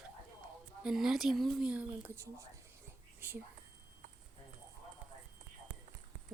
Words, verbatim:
Ben neredeyim oğlum ya? Ben kaçayım. Bir şey.